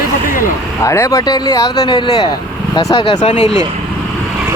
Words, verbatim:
ಹಳೆ ಬಟ್ಟೆ ಇಲ್ಲಿ ಯಾವ್ದೇನು ಇಲ್ಲಿ ಕಸ ಕಸನೇ ಇಲ್ಲಿ